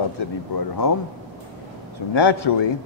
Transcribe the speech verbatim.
And he brought her home. So naturally,